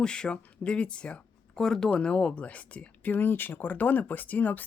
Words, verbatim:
Тому що, дивіться, кордони області, північні кордони постійно обстрілюють.